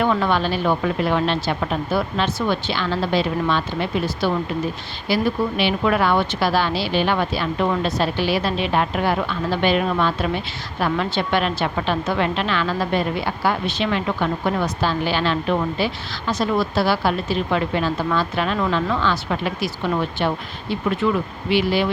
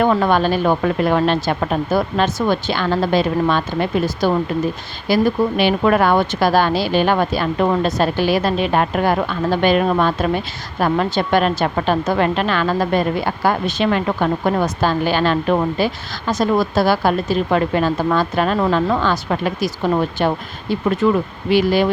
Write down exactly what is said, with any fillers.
ఉన్న వాళ్ళని లోపల పిలవండి అని చెప్పడంతో నర్సు వచ్చి ఆనందభైరవిని మాత్రమే పిలుస్తూ ఉంటుంది. ఎందుకు, నేను కూడా రావచ్చు కదా అని లీలావతి అంటూ ఉండేసరికి లేదండి, డాక్టర్ గారు ఆనందభైరవిని మాత్రమే రమ్మని చెప్పారని చెప్పడంతో వెంటనే ఆనందభైరవి అక్క విషయం ఏంటో కనుక్కొని వస్తానులే అని అంటూ ఉంటే అసలు ఉత్తగా కళ్ళు తిరిగి పడిపోయినంత మాత్రాన నువ్వు నన్ను హాస్పిటల్కి తీసుకుని వచ్చావు, ఇప్పుడు చూడు వీళ్ళే